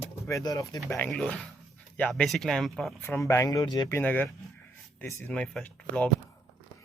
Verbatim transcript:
weather of the Bangalore. Yeah, basically I'm from Bangalore, J P Nagar. This is my first vlog.